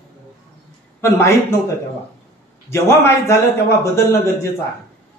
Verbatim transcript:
पण माहीत नव्हतं तेव्हा. जेव्हा माहीत झालं तेव्हा बदलणं गरजेचं आहे.